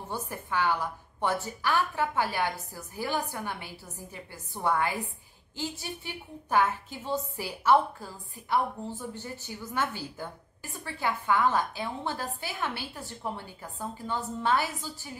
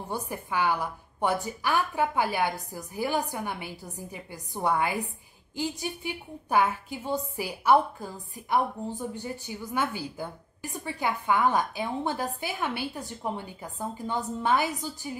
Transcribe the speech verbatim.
você fala pode atrapalhar os seus relacionamentos interpessoais e dificultar que você alcance alguns objetivos na vida. Isso porque a fala é uma das ferramentas de comunicação que nós mais utilizamos